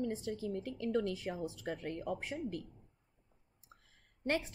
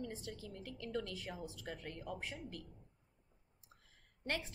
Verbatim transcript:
Minister की meeting Indonesia host कर रही है, ऑप्शन डी। नेक्स्ट